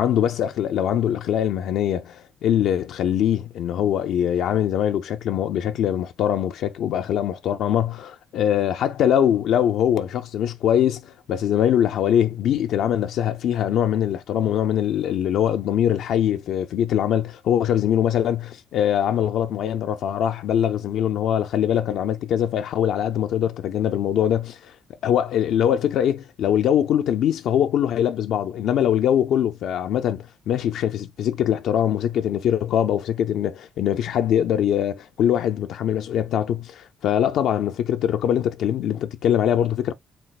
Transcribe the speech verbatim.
عنده بس أخلاق، لو عنده الأخلاق المهنية اللي تخليه إن هو ي- يعامل زمايله بشكل م- بشكل محترم وبشكل وبأخلاق محترمة. آه، حتى لو لو هو شخص مش كويس، بس زمايله اللي حواليه بيئة العمل نفسها فيها نوع من الاحترام ونوع من ال- اللي هو الضمير الحي في في بيئة العمل. هو شاف زميله مثلا آه، عمل غلط معين، رفع راح بلغ زميله ان هو خلي بالك انا عملت كذا، فيحاول على قد ما تقدر تتجنب الموضوع ده. هو اللي هو الفكره ايه، لو الجو كله تلبيس فهو كله هيلبس بعضه، انما لو الجو كله في عامه ماشي في في سكه الاحترام وسكه ان في رقابه وفي سكه ان ان مفيش حد يقدر ي... كل واحد متحمل المسؤوليه بتاعته. فلا طبعا فكره الرقابه اللي انت تتكلم اللي انت بتتكلم عليها برضو فكره